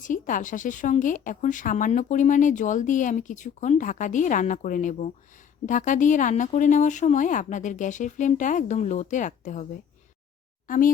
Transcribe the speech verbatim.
নিচ্ছি তাল শাঁসের সঙ্গে। এখন সামান্য পরিমাণে জল দিয়ে আমি কিছুক্ষণ ঢাকা দিয়ে রান্না করে নেব। ঢাকা দিয়ে রান্না করে নেওয়ার সময় আপনাদের গ্যাসের ফ্লেমটা একদম লোতে রাখতে হবে। আমি